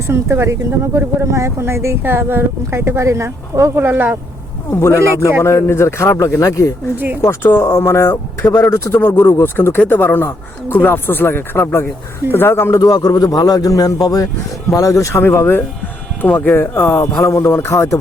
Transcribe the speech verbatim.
শুনতে পারি, কিন্তু আমরা গরিব করে মায়ের ফোনাই দেখা বা ওরকম খাইতে পারি না, ওগুলো লাভ বলে লাভ না, মানে নিজের খারাপ লাগে নাকি কষ্ট, মানে ফেভারিট হচ্ছে তোমার গরু গোস, কিন্তু খেতে পারো না, খুবই আফসোস লাগে, খারাপ লাগে। তো যাই হোক আমরা দোয়া করবো যে ভালো একজন ম্যান পাবে, ভালো একজন স্বামী পাবে, তোমাকে ভালো মন্দ মানে খাওয়াইতে